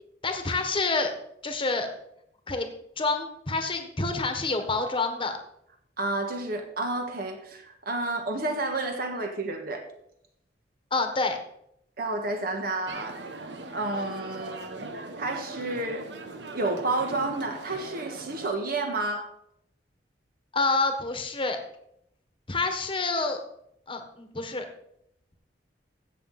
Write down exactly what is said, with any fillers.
但是它是就是可以装，它是通常是有包装的。啊，就是 OK， 嗯，我们现在问了三个问题，对不对？嗯，对。让我再想想，嗯，它是有包装的，它是洗手液吗？呃，不是，它是呃不是。